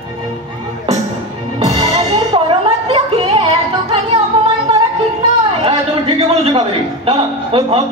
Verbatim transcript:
পরমাত্মকে এতখানি অপমান করা ঠিক নয়। হ্যাঁ তুমি ঠিকই বলেছো কাবেরী। না ওই